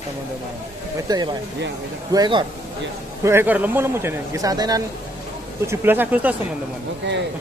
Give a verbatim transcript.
teman-teman. Wedok ya Pak? Iya, wedok. Dua ekor? Iya. Dua ekor lemu-lemu jadi. Kisah tenan tujuh belas Agustus teman-teman. Oke.